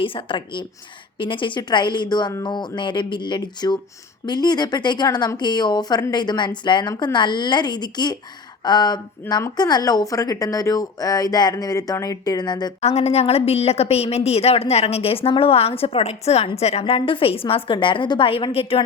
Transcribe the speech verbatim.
Guys അത്രയ്ക്ക്. പിന്നെ ചേച്ചി ട്രയൽ ചെയ്ത് വന്നു, നേരെ ബില്ലടിച്ചു. ബില്ല് ചെയ്തപ്പോഴത്തേക്കാണ് നമുക്ക് ഈ ഓഫറിൻ്റെ ഇത് മനസ്സിലായത്. നമുക്ക് നല്ല രീതിക്ക് നമുക്ക് നല്ല ഓഫർ കിട്ടുന്നൊരു ഇതായിരുന്നു ഇവർ ഇത്തവണ ഇട്ടിരുന്നത്. അങ്ങനെ ഞങ്ങൾ ബില്ലൊക്കെ പേയ്മെൻറ്റ് ചെയ്ത് അവിടെ നിന്ന് ഇറങ്ങി ഗൈസ്. നമ്മൾ വാങ്ങിച്ച പ്രൊഡക്ട്സ് കാണിച്ചു തരാം. രണ്ട് ഫേസ് മാസ്ക് ഉണ്ടായിരുന്നു. ഇത് ബൈ വൺ ഗെറ്റ് വൺ